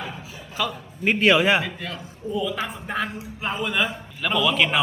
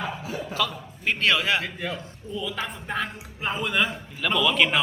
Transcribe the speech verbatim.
เขานิดเดียวใช่ไหมนิดเดียวโอ้โหตามสันดานเราอะนะแล้วบอกว่ากินน้อย